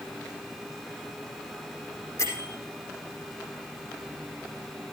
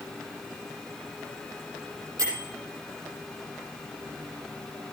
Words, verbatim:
(no speech)